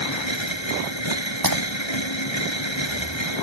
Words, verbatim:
(no speech)